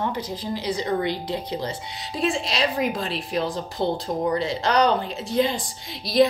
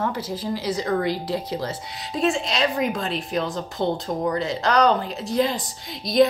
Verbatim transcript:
Competition is ridiculous because everybody feels a pull toward it. Oh my God, yes, yes.